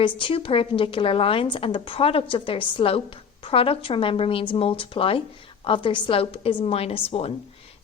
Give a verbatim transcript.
There's two perpendicular lines and the product of their slope, product remember means multiply, of their slope is minus one.